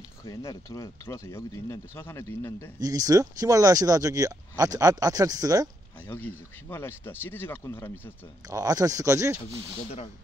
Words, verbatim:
그 옛날에 들어, 들어와서 여기도 있는데 서산에도 있는데. 이거 있어요? 히말라야 시다 저기 아, 아, 아틀란티스가요? 아 여기 히말라야 시다 시리즈 갖고 온 사람이 있었어. 아 아틀란티스까지? 저기 이거더라고.